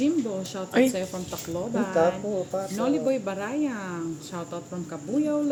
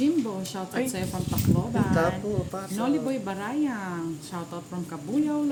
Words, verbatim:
Jimbo, shoutout sa'yo from Tacloban. Noli Boy Barayang, shoutout from Kabuyao.